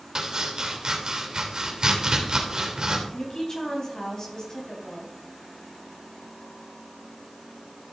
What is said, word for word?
Yuki-chan's house was typical.